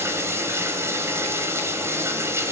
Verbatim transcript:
(no speech)